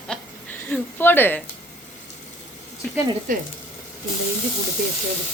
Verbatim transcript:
போடு. சிக்கன் எடுத்து இந்த இஞ்சி பூண்டு பேஸ்ட் எடுத்து